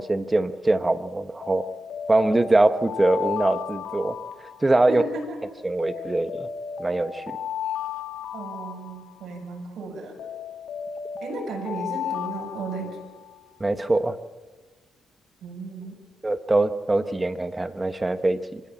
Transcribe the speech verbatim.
先建建好模，然后反正我们就只要负责无脑制作，就是要用纤维之类的，蛮有趣。哦，对，蛮酷的。哎，那感觉你是读那种 O L E。没错。嗯。就都都体验看看，蛮喜欢飞机的。